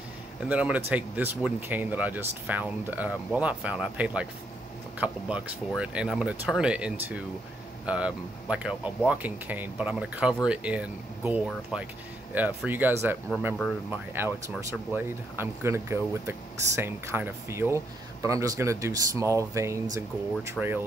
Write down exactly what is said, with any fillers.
And then I'm going to take this wooden cane that I just found, um, well not found, I paid like a couple bucks for it, and I'm going to turn it into um, like a, a walking cane, but I'm going to cover it in gore. Like uh, for you guys that remember my Alex Mercer blade, I'm going to go with the same kind of feel, but I'm just going to do small veins and gore trails